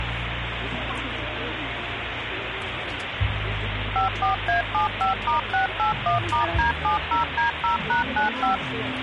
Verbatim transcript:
(no speech)